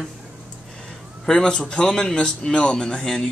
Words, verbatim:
Pretty much with Pillerman, Milliman, hand. You